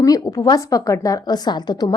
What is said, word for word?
तुम्ही उपवास पकडणार असाल तर तुम्हाला